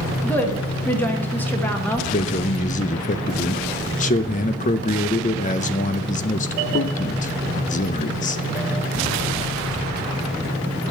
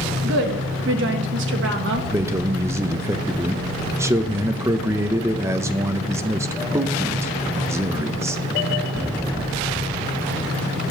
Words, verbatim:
Good, rejoined Mister Brownlow. Though uneasy effectively showed him appropriated it as one of his most potent auxiliaries.